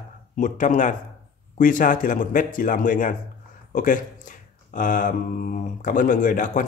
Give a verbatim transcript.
một trăm ngàn, quy ra thì là một mét chỉ là mười ngàn. Ok, à, cảm ơn mọi người đã quan